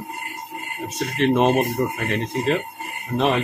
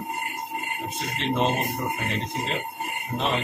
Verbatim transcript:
Absolutely normal, you don't find anything there. And now I'll